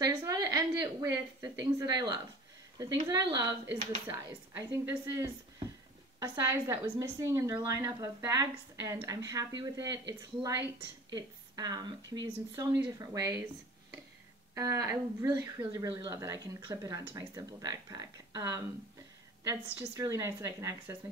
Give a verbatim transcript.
So I just wanted to end it with the things that I love. The things that I love is the size. I think this is a size that was missing in their lineup of bags, and I'm happy with it. It's light. It's um, can be used in so many different ways. Uh, I really, really, really love that I can clip it onto my simple backpack. Um, that's just really nice that I can access my